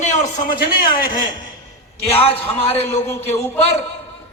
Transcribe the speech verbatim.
और समझने आए हैं कि आज हमारे लोगों के ऊपर